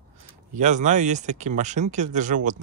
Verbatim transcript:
Я знаю, есть такие машинки для животных.